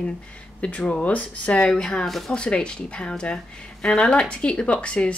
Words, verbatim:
in the drawers. So we have a pot of H D powder, and I like to keep the boxes